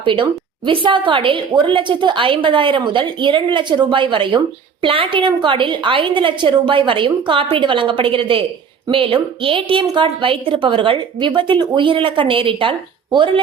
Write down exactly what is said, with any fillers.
காப்பீடும், visa கார்டில் ஒரு லட்சத்து ஐம்பதாயிரம் முதல் இரண்டு லட்சம் ரூபாய் வரையும், பிளாட்டினம் கார்டில் ஐந்து லட்சம் ரூபாய் வரையும் காப்பீடு வழங்கப்படுகிறது. மேலும் ஏடிஎம் கார்டு வைத்திருப்பவர்கள் விபத்தில் உயிரிழக்க நேரிட்டால் ஒரு